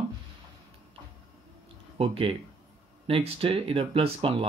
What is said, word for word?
Okay next இதை plus பண்ணலாம்.